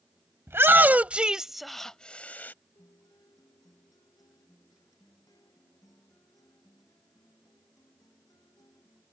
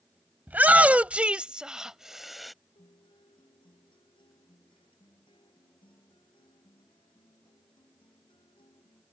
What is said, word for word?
Oh, jeez!